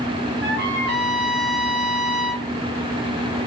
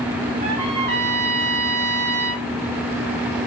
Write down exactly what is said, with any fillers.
(no speech)